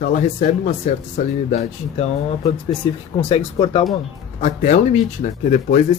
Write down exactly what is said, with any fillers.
ela recebe uma certa salinidade. Então é uma planta específica que consegue suportar uma... até um limite, né? Porque depois